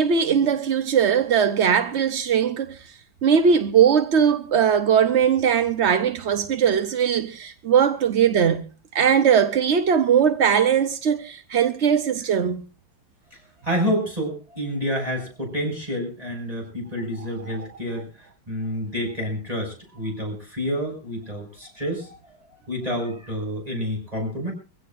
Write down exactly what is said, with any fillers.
Maybe in the future the gap will shrink. Maybe both uh, government and private hospitals will work together and uh, create a more balanced healthcare system. I hope so. India has potential and uh, people deserve healthcare mm, they can trust without fear, without stress, without uh, any compromise.